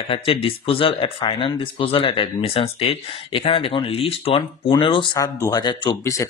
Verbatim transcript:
দেখাচ্ছে disposal at final disposal at admission stage. এখানে দেখুন লিস্ট ওয়ান পনেরো সাত দু হাজার চব্বিশ